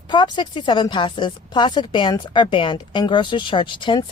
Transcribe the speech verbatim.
Prop sixty-seven passes, plastic bands are banned, and grocers charge ten